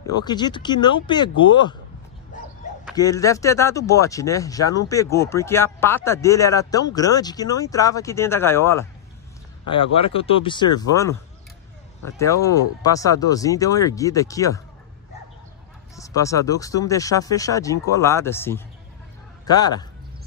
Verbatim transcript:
Eu acredito que não pegou, porque ele deve ter dado bote, né? Já não pegou, porque a pata dele era tão grande que não entrava aqui dentro da gaiola. Aí agora que eu tô observando, até o passadorzinho deu uma erguida aqui, ó. Esses passadores costumam deixar fechadinho, colado assim. Cara,